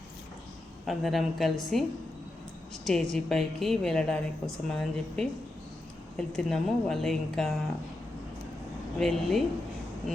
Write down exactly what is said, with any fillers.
అందరం కలిసి స్టేజీ పైకి వెళ్ళడానికి కోసం అని చెప్పి వెళ్తున్నాము. వాళ్ళు ఇంకా వెళ్ళి